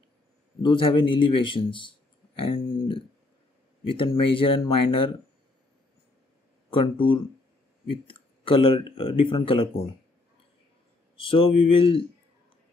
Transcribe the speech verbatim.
those have an elevations and with a major and minor contour with colored uh, different color code. So we will